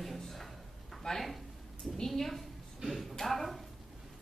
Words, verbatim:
¿vale? Niños, sobre todo,